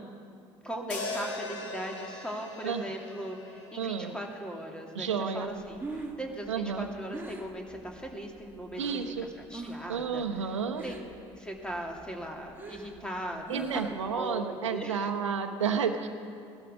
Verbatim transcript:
condensar a felicidade só, por Hã. exemplo, em vinte e Hum. quatro horas, né, que você fala Joia. assim: dentro das vinte e Aham. quatro horas tem momentos que você tá feliz, tem momentos que você fica Isso. chateada, Aham. tem você tá, sei lá, E irritada, tá com nervosa, fome. exato.